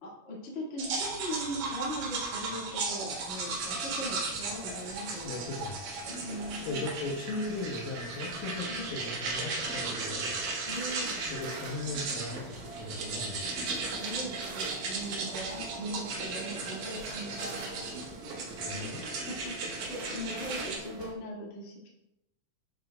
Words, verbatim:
아 어찌됐든 선생님은 다양하게 다른 것도 많이 하실 때가 있죠. 운동을 네 하면서. 그죠. 또 음음. 이것도 취미를 유지하면서 스트레스 해소에 활용할 수 있어서 그래서 운동을 잘하고 싶은 오 음 네. 음 네 너무 잘 들었습니다. 네. 네 오늘 수고 많으셨습니다.